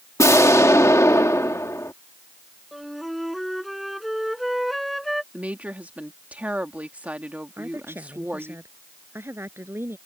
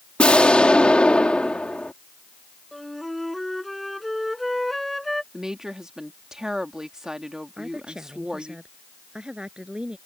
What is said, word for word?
The Major has been terribly excited over Arthur you and Channing swore you... Said, I have acted lenient.